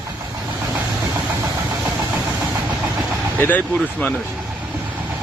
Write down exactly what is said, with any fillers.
এটাই পুরুষ মানুষ।